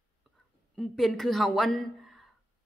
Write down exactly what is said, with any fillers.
เปลี่ยนคือเฮาอัน